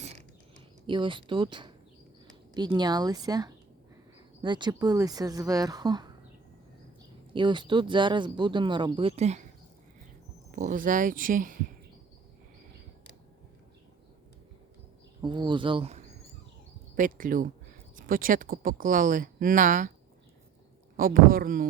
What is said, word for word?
І ось тут піднялися, зачепилися зверху. І ось тут зараз будемо робити повзаючий вузол, петлю. Спочатку поклали на, обгорнули.